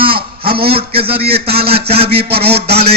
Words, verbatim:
हम वोट के जरिए ताला चाबी पर वोट डालेंगे।